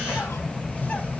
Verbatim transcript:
(no speech)